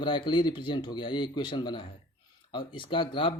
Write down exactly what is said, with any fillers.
Numerically represent हो गया, ये इक्वेशन बना है। और इसका ग्राफ